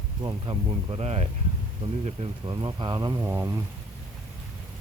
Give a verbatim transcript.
ร่วมทำบุญก็ได้ตรงนี้จะเป็นสวนมะพร้าวน้ำหอม